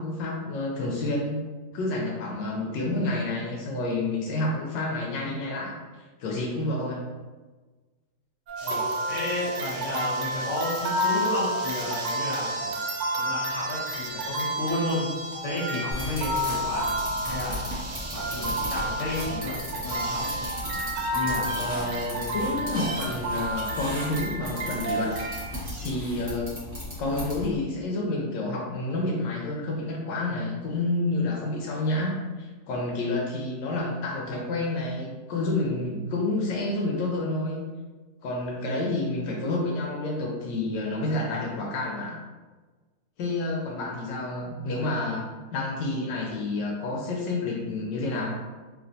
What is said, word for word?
ngữ pháp ờ, thường xuyên, cứ dành tầm khoảng ờ, một tiếng mỗi ngày này, xong rồi mình sẽ học ngữ pháp này nhai đi nhai lại, kiểu gì cũng được thôi. Ồ, thế là mình là mình phải có hứng thú đúng không? Thì uh, giống như là mình là học ấy thì phải có hứng thú với môn đấy thì học mới nghe hiệu quả, hay là bạn thì mình tạo cái hứng thú mà học như là uh, cũng một phần uh, có hứng thú và một phần kỷ luật. Thì uh, có hứng thú thì sẽ giúp mình kiểu học nó miệt mài hơn, không bị ngắt quãng này, cũng như là không bị sao nhãng. Còn kỷ luật thì nó là tạo một thói quen này, cũng giúp mình cũng sẽ giúp mình tốt hơn thôi. Còn cái đấy thì mình phải phối hợp với nhau liên tục thì ờ, nó mới đạt đạt hiệu quả cao được bạn ạ. Thế ờ, còn bạn thì sao, nếu mà đang thi thế này thì ờ, có xếp xếp lịch như thế nào?